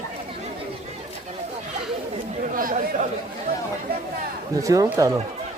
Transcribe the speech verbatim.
Nasi orang tak loh.